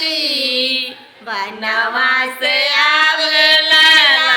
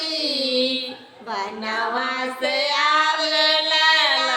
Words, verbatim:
वनवास